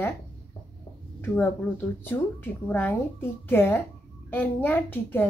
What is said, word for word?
dua puluh tujuh dikurangi tiga, N-nya diganti